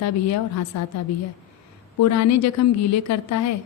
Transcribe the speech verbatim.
भी है और हंसाता भी है। पुराने जख्म गीले करता है,